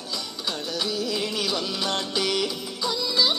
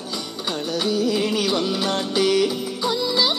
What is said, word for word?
കളവേണി വന്നാട്ടെ